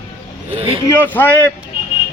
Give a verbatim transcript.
BDO Saheb